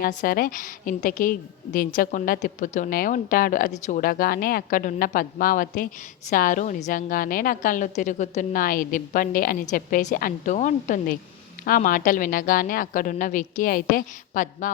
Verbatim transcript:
సరే ఇంతకీ దించకుండా తిప్పుతూనే ఉంటాడు. అది చూడగానే అక్కడున్న పద్మావతి, సారు నిజంగానే నా కళ్ళు తిరుగుతున్నాయి, దింపండి అని చెప్పేసి అంటూ ఉంటుంది. ఆ మాటలు వినగానే అక్కడున్న విక్కీ అయితే పద్మా